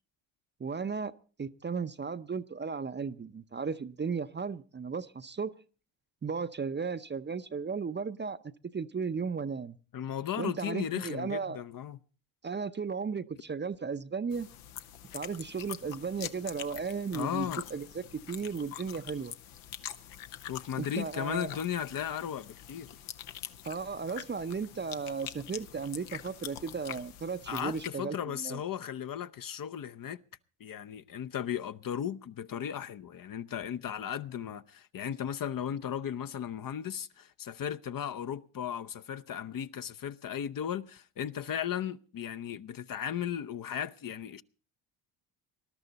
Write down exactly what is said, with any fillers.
وانا الثمان ساعات دول تقال على قلبي، انت عارف الدنيا حر، انا بصحى الصبح بقعد شغال شغال شغال وبرجع اتقتل طول اليوم وانام. الموضوع وانت روتيني عارفني رخم جدا، انا اه. انا طول عمري كنت شغال في اسبانيا. انت عارف الشغل في اسبانيا كده روقان اه، وبيدوك اجازات كتير والدنيا حلوه. وفي انت مدريد كمان اه الدنيا هتلاقيها اروق بكتير. آه، انا اسمع ان انت سافرت امريكا فتره كده، ثلاث شهور قعدت فترة، اشتغلت بس هناك. هو خلي بالك الشغل هناك يعني انت بيقدروك بطريقة حلوة. يعني انت انت على قد ما، يعني انت مثلا لو انت راجل مثلا مهندس سافرت بقى اوروبا او سافرت امريكا سافرت اي دول، انت فعلا يعني بتتعامل وحياة يعني